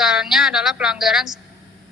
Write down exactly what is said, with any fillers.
Soalnya adalah pelanggaran